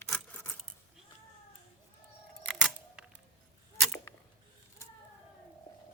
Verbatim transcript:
(no speech)